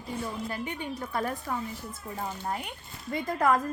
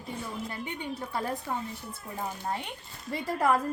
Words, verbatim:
క్వాలిటీలో ఉందండి. దీంట్లో కలర్స్ కాంబినేషన్స్ కూడా ఉన్నాయి. With tassel